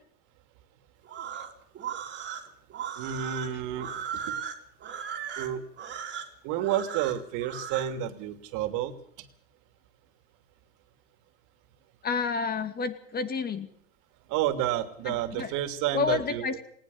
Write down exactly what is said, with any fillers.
Mm, mm, when was the first time that you traveled? Uh, what what do you mean? Oh, that What, the the first time what was that the you question?